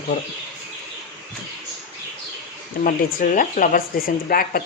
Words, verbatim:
போகிறோம். இந்த மாதிரி டிஜிட்டலில் ஃப்ளவர்ஸ் டிசைன் பிளாக்